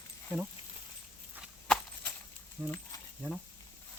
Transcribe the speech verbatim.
Yan o. Yan o. Yan o.